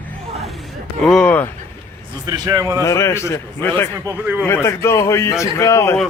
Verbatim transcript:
О! Зустрічаємо нашу Нарешті. Ми так, ми, ми так довго її чекали.